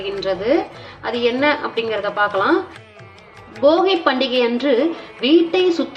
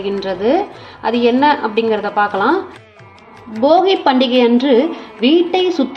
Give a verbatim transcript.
அது என்ன அப்படிங்கிறத பார்க்கலாம். போகி பண்டிகை அன்று வீட்டை சுற்றி